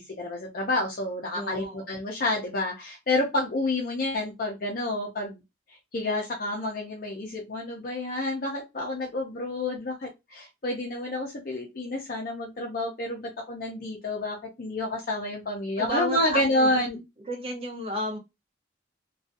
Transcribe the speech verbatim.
busy ka naman sa trabaho so Oo. nakakalimutan mo siya 'di ba? Pero pag-uwi mo niyan 'pag ano, 'pag higa sa kama ganyan maiisip mo, "Ano ba 'yan, bakit pa ako nag-abroad, bakit puwede naman ako sa Pilipinas sana magtrabaho pero ba't ako nandito, bakit hindi ko kasama yung pamilya ko?" Yung Bawat mga araw gano'n. ganyan yung, um